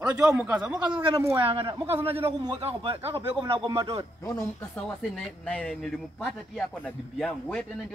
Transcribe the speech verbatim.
Ono jo mukasa, mukasa kana moya ngana. Mukasa unajua kumweka kako kako peko na kwa matoto. No no mukasa wase na nilimpata pia kwa na bibi yangu. Wewe tena